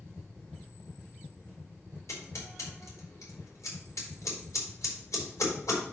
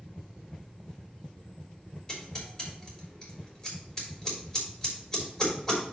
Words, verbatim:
(no speech)